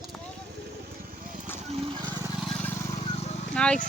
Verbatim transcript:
நாளைக்கு